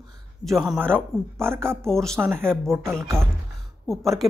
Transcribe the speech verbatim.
जो हमारा ऊपर का पोर्शन है बोतल का, ऊपर के